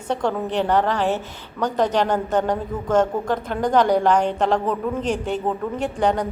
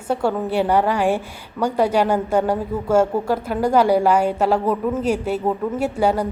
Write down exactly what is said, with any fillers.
असं करून घेणार आहे. मग त्याच्यानंतर मी कुकर कुकर थंड झालेला आहे, त्याला घोटून घेते. घोटून घेतल्यानंतर